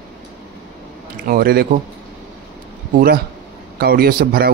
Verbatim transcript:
और ये देखो पूरा कावड़ियों से भरा